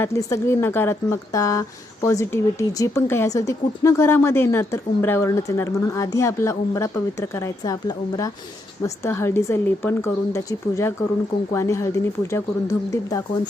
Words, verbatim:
घरातली सगळी नकारात्मकता, पॉझिटिव्हिटी जी पण काही असेल ती कुठनं घरामध्ये येणार, तर उंबऱ्यावरूनच येणार. म्हणून आधी आपला उंबरा पवित्र करायचा. आपला उंबरा मस्त हळदीचं लेपन करून, त्याची पूजा करून, कुंकवाने हळदीने पूजा करून, धूपदीप दाखवून